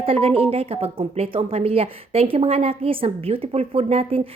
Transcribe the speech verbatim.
talaga ni Inday kapag kompleto ang pamilya. Thank you mga anakis, sa beautiful food natin.